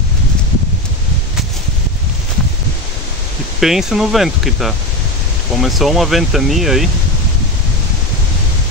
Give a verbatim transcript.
E pense no vento que tá. Começou uma ventania aí.